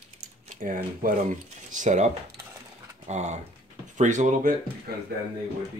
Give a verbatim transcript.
and let them set up, uh, freeze a little bit, because then they would be